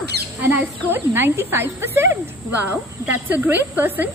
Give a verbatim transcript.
and I scored ninety-five percent. Wow, that's a great person